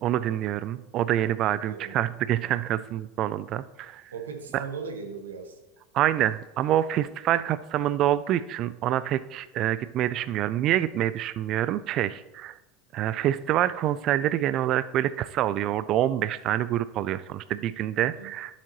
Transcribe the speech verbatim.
Onu dinliyorum. O da yeni bir albüm çıkarttı geçen Kasım'ın sonunda. O pek Ben, İstanbul'a da geliyor bu yaz. aynen ama o festival kapsamında olduğu için ona pek e, gitmeyi düşünmüyorum. Niye gitmeyi düşünmüyorum? Şey, e, festival konserleri genel olarak böyle kısa oluyor. Orada on beş tane grup oluyor sonuçta bir günde.